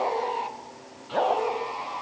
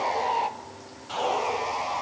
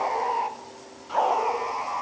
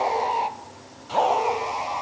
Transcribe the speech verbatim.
(no speech)